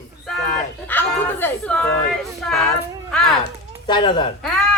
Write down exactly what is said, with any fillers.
চার, ছয়, সাত, আট, চার হাজার।